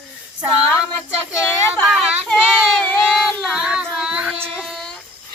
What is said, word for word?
साम चके बाखे